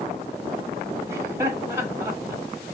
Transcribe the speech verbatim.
(no speech)